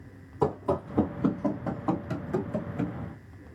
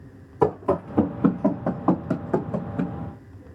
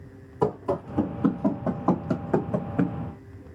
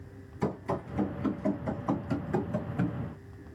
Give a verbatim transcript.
(no speech)